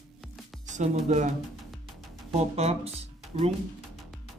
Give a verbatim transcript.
some of the pop-ups room